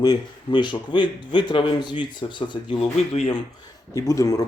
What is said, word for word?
Ми мишок витравимо звідси, все це діло видуємо і будемо робити.